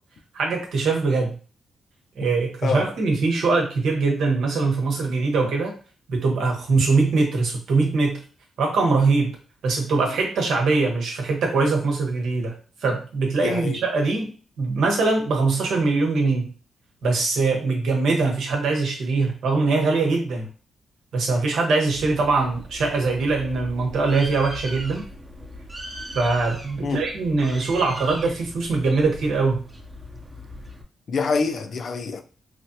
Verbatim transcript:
حاجة اكتشاف بجد. آآ آه. اكتشفت إن في شُقق كتير جدًا مثلًا في مصر الجديدة وكده، بتبقى خمسمية متر، ستمية متر، رقم رهيب، بس بتبقى في حتّة شعبية مش في حتّة كويسة في مصر الجديدة، فبتلاقي إن يعني الشقة دي مثلًا بخمستاشر مليون جنيه، بس متجمدة ما فيش حد عايز يشتريها، رغم إن هي غالية جدًا، بس ما فيش حد عايز يشتري طبعًا شقة زي دي، لإن المنطقة اللي هي فيها وحشة جدًا، إمم. فبتلاقي إن سوق العقارات ده فيه فلوس متجمدة كتير أوي. دي حقيقة، دي حقيقة.